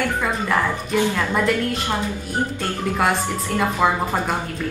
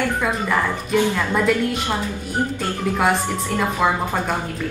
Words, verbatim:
From that, yun nga, madali siyang i-intake because it's in a form of a gummy bear.